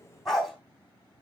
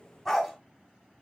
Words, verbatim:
(no speech)